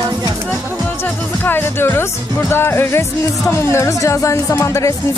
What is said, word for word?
Kıvılcım Adası kaydediyoruz. Burada resminizi tamamlıyoruz. Cihaz aynı zamanda resminizi